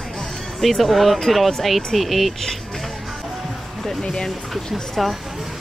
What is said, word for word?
These are all two dollars eighty each. I don't need any of this kitchen stuff.